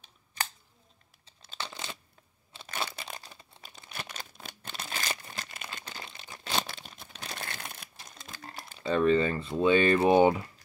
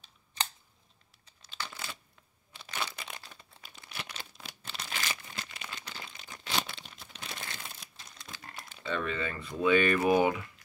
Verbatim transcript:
Everything's labeled.